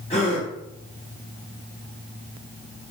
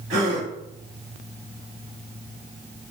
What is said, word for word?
(no speech)